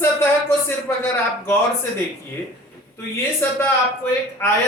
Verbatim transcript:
सतह को सिर्फ अगर आप गौर से देखिए तो ये सतह आपको एक आयत